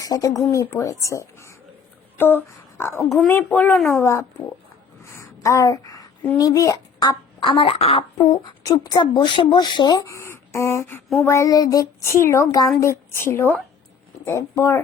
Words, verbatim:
সাথে ঘুমিয়ে পড়েছে। তো ঘুমিয়ে পড়লো নবা আপু, আর নিবি আমার আপু চুপচাপ বসে বসে মোবাইলে দেখছিল, গান দেখছিল। তারপর